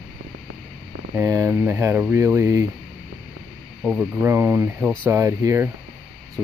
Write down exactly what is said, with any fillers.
and they had a really overgrown hillside here.